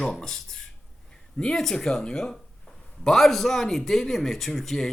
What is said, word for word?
olmasıdır. Niye tıkanıyor? Barzani deli mi Türkiye'ye